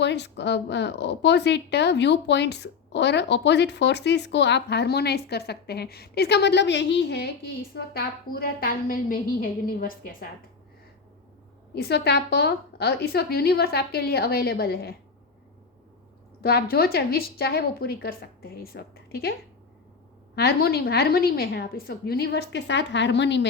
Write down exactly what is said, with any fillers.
Points opposite view points और opposite forces को आप हार्मोनाइज कर सकते हैं। तो इसका मतलब यही है कि इस वक्त आप पूरा तालमेल में ही है यूनिवर्स के साथ। इस वक्त आप इस वक्त यूनिवर्स आपके लिए अवेलेबल है, तो आप जो चाहे विश चाहे वो पूरी कर सकते हैं इस वक्त। ठीक है, हारमोनी हारमोनी में है आप इस वक्त, यूनिवर्स के साथ हारमोनी में